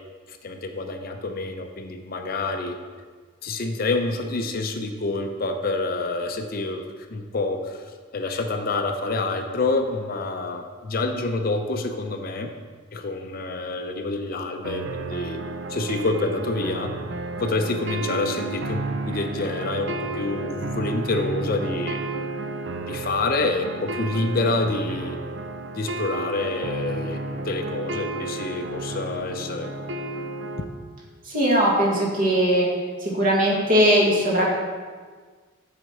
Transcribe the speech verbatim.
effettivamente hai guadagnato meno, quindi magari ti sentirei un sorta di senso di colpa per esserti un po' lasciato andare a fare altro, ma già il giorno dopo, secondo me, e con eh, l'arrivo degli alberi, quindi il senso di colpa è andato via, potresti cominciare a sentirti un po' più leggera e un po' più volenterosa di, di fare, e un po' più libera di, di esplorare delle cose, pensi possa essere. Sì, no, penso che sicuramente il sovra